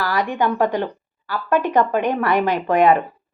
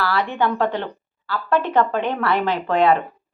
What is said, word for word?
ఆది దంపతులు అప్పటికప్పుడే మాయమైపోయారు.